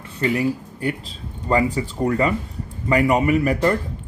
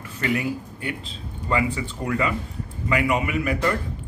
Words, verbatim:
filling it once it's cooled down. My normal method